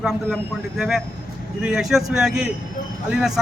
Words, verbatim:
ಗ್ರಾಮದಲ್ಲಿ ಹಮ್ಮಿಕೊಂಡಿದ್ದೇವೆ. ಇದು ಯಶಸ್ವಿಯಾಗಿ ಅಲ್ಲಿನ